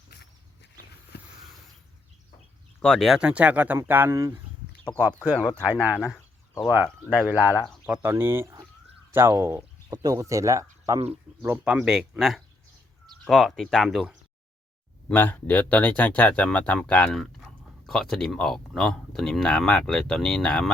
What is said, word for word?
ก็เดี๋ยวช่างแช่ก็ทำการประกอบเครื่องรถไถนานะเพราะว่าได้เวลาแล้วเพราะตอนนี้เจ้ารถตู้ก็เสร็จแล้วปั๊มลมปั๊มเบรกนะก็ติดตามดูมาเดี๋ยวตอนนี้ช่างชาติจะมาทำการเคาะสนิมออกเนาะสนิมหนามากเลยตอนนี้หนามาก